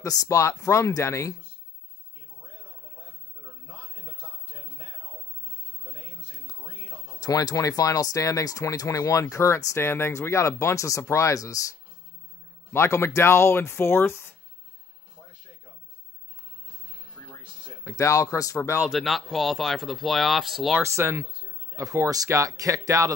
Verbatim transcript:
the spot from Denny. twenty twenty final standings, twenty twenty-one current standings. We got a bunch of surprises. Michael McDowell in fourth. McDowell, Christopher Bell did not qualify for the playoffs. Larson, of course, got kicked out of